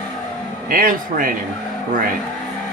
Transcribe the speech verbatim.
And training. Great.